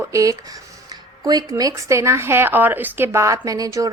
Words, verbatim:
एक quick mix देना है और इसके बाद मैंने जो